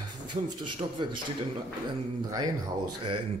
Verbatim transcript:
Fünftes Stockwerk, es steht ein, ein Reihenhaus, äh, ein